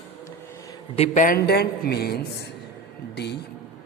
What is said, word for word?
Dependent means D